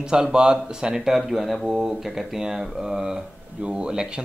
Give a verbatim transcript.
साल बाद सेनेटर जो है ना वो क्या कहते हैं जो इलेक्शन